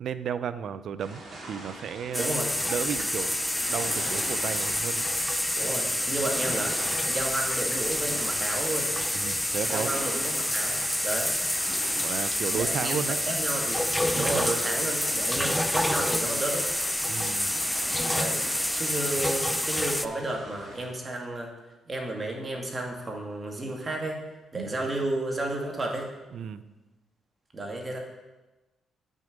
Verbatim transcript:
nên đeo găng vào rồi đấm thì nó sẽ đỡ bị kiểu đau từ cái cổ tay này hơn. Đúng rồi. Như bọn em là đeo găng đội mũ với mặc áo luôn. Ừ, đấy có. Đeo găng đội mũ mặc áo. Đấy. Là kiểu đối kháng luôn đấy. Ép nhau thì nó là đối kháng luôn. Để anh em quét nhau thì nó đỡ. Ừ. Chứ như, chứ như có cái đợt mà em sang em và mấy anh em sang phòng gym khác ấy để giao lưu giao lưu phẫu thuật ấy. Ừ. Đấy thế là